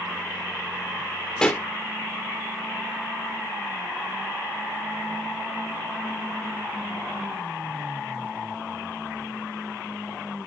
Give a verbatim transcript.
(no speech)